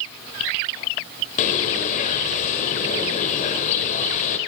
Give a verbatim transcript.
(no speech)